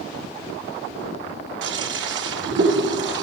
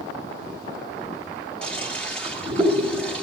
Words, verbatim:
(no speech)